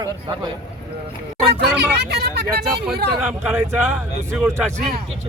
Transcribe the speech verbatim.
पंचनामा याचा पंचनामा करायचा. दुसरी गोष्ट अशी